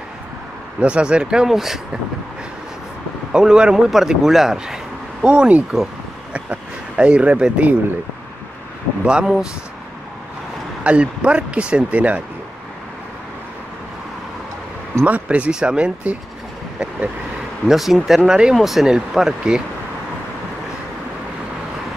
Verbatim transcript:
Nos acercamos a un lugar muy particular, único e irrepetible. Vamos al Parque Centenario. Más precisamente, nos internaremos en el parque